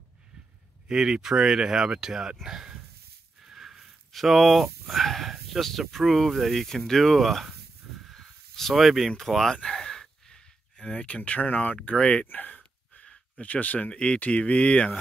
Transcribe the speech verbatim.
eighty prairie to habitat. So just to prove that you can do a soybean plot and it can turn out great with just an A T V and a